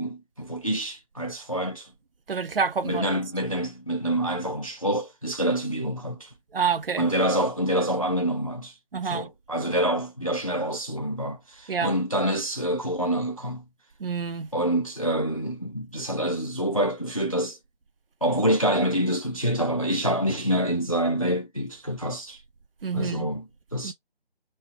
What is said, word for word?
wo ich als Freund damit klarkommen mit einem, mit, einem, mit einem einfachen Spruch ist Relativierung kommt. Ah, okay. Und der das auch, und der das auch angenommen hat. So. Also der da auch wieder schnell rauszuholen war. Ja. Und dann ist äh, Corona gekommen. Mhm. Und ähm, das hat also so weit geführt, dass, obwohl ich gar nicht mit ihm diskutiert habe, aber ich habe nicht mehr in sein Weltbild gepasst. Mhm. Also das